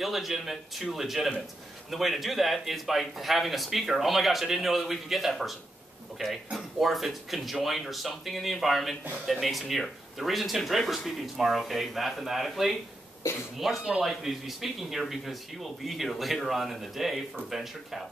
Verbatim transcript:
illegitimate to legitimate. And the way to do that is by having a speaker, oh my gosh, I didn't know that we could get that person. Okay? Or if it's conjoined or something in the environment that makes him near. The reason Tim Draper's speaking tomorrow, okay, mathematically, he's much more likely to be speaking here because he will be here later on in the day for venture capital.